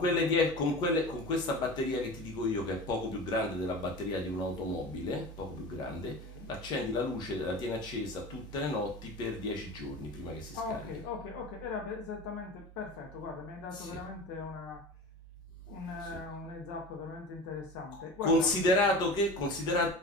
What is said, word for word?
Quelle die- con, quelle, con questa batteria che ti dico io, che è poco più grande della batteria di un'automobile, poco più grande, accendi la luce, la tieni accesa tutte le notti per dieci giorni prima che si scarichi. Ok, ok, ok, era esattamente perfetto. Guarda, mi hai dato sì. veramente una, una, sì. un heads up veramente interessante. Guarda. Considerato che, considerato